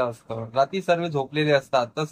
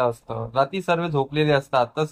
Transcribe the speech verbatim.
असतं. रात्री सर्व झोपलेले असतात.